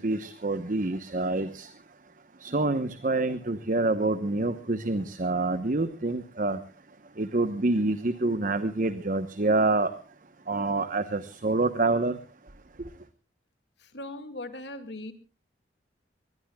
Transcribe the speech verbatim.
piece for these. Uh, it's so inspiring to hear about new cuisines. Uh, do you think uh, it would be easy to navigate Georgia uh, as a solo traveler? From what I have read,